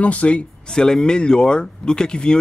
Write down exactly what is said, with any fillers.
Não sei se ela é melhor do que a que vinha